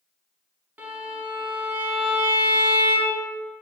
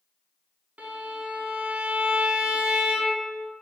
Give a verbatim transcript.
(no speech)